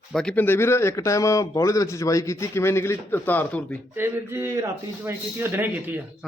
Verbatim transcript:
ਬਾਕੀ ਭਿੰਦੇ ਵੀਰ ਇੱਕ ਟਾਈਮ ਬੌਲੇ ਦੇ ਵਿੱਚ ਚਵਾਈ ਕੀਤੀ, ਕਿਵੇਂ ਨਿਕਲੀ ਧਾਰ ਧੁਰ ਦੀ? ਇਹ ਵੀਰ ਜੀ ਰਾਤੀ ਚਵਾਈ ਕੀਤੀ, ਦਿਨੇ ਕੀਤੀ ਆ।